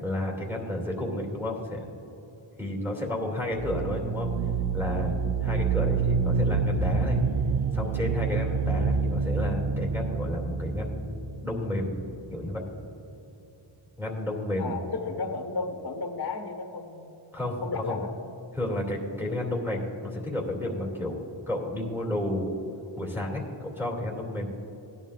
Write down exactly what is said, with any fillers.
là cái căn ở dưới cùng ấy, đúng không? Sẽ thì nó sẽ bao gồm hai cái cửa nữa, đúng không? Là hai cái cửa này thì nó sẽ là ngăn đá này, xong trên hai cái ngăn đá thì nó sẽ là cái ngăn gọi là một cái ngăn đông mềm, kiểu như vậy. Ngăn đông mềm. À, tức là nó vẫn đông, vẫn đông đá nhưng nó không không không, nó không. Thường là cái cái ngăn đông này nó sẽ thích hợp với việc mà kiểu cậu đi mua đồ buổi sáng ấy, cậu cho cái ngăn đông mềm